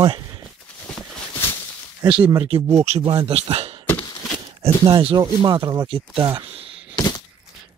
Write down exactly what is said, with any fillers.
esimerkin vuoksi vain tästä, että näin se on Imatrallakin tää